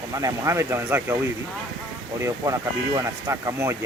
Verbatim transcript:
kwa maana ya Mohamed na wenzake wawili waliokuwa wanakabiliwa na shtaka moja.